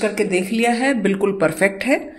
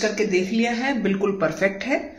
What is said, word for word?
करके देख लिया है, बिल्कुल परफेक्ट है।